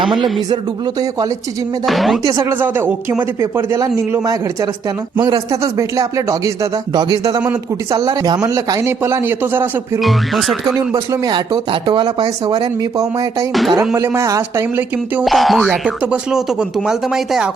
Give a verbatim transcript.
म्हणलं मी जर डुबलो तर हे कॉलेजची जिम्मेदारी. मग ते सगळं जाऊ द्या, ओके मध्ये पेपर दिला, निघलो माझ्या घरच्या रस्त्यानं. मग रस्त्यातच भेटले आपले डॉगीज दादा. डॉगीज दादा म्हणत कुठे चालला रे? मी म्हणलं काही नाही पलान, येतो जरा असं फिरून. मग सटकन येऊन बसलो मी ऑटोत. ऑटोवाला पाय सवाऱ्यान मी पाहू माझ्या टाइम, कारण मला माझ्या आज टाइम लय किमती होता. मग ऑटोत तर बसलो होतो, पण तुम्हाला तर माहित आहे